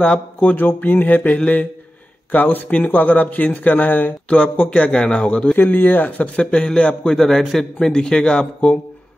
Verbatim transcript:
आपको जो पिन है पहले का, उस पिन को अगर आप चेंज करना है तो आपको क्या करना होगा। तो इसके लिए सबसे पहले आपको इधर राइट साइड में दिखेगा आपको